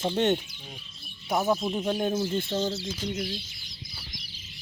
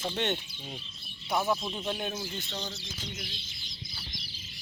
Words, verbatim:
সাব্বির তাজা পুঁটি ফেললে এরকম ডিস্টার্ব করে দুই তিন কেজি